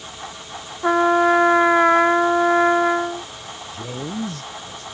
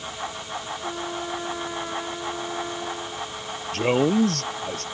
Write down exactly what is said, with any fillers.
Jones has